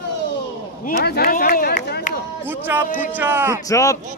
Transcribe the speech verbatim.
잘했어 잘했어 잘했어 굿잡 굿잡 굿잡